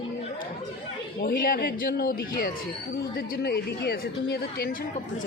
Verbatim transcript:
মহিলাদের জন্য ওদিকে আছে, পুরুষদের জন্য এদিকে আছে। তুমি এত টেনশন করতেছো?